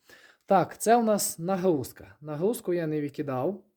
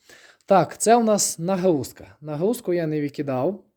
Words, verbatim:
Так, це у нас нагрузка. Нагрузку я не викидав.